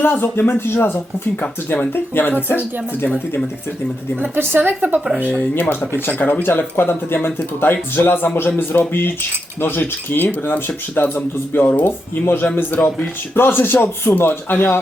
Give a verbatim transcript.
Żelazo, diamenty i żelazo, pufinka. Chcesz diamenty? Diamenty chcesz? Diamenty. Chcesz diamenty, diamenty chcesz, diamenty, diamenty. Na pierścionek to poproszę. Yy, nie masz na pierścionka robić, ale wkładam te diamenty tutaj. Z żelaza możemy zrobić nożyczki, które nam się przydadzą do zbiorów. I możemy zrobić... Proszę się odsunąć, Ania.